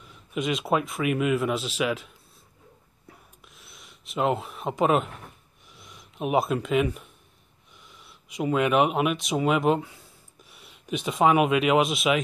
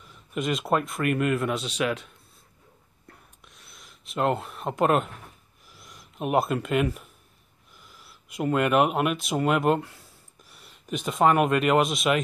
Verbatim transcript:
because it's quite free moving, as I said. So I'll put a, a locking pin somewhere on it somewhere, but this is the final video, as I say.